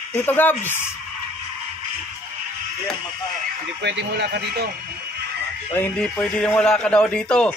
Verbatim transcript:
Tito Gabs. Hindi pwedeng wala ka dito. Ay, hindi pwedeng wala ka daw dito.